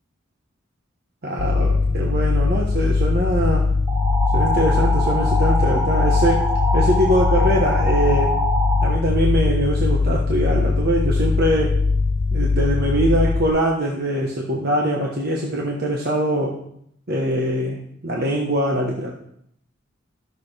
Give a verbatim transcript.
Ah, qué bueno, ¿no? Se- suena, suena interesante, suena excitante, ¿verdad? Ese, ese tipo de carrera, eh, a mí también me, me hubiese gustado estudiarla. Tú ves, yo siempre, eh, desde mi vida escolar, desde secundaria, bachiller, siempre me ha interesado eh, la lengua, la literatura.